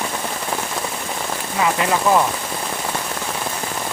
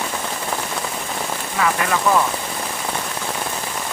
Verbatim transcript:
ลาบเสร็จแล้วก็